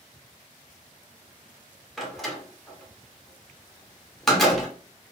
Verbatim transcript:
(no speech)